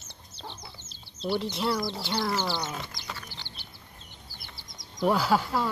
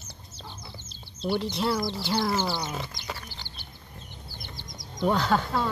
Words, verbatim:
我的天，我的天啊！哇哈哈！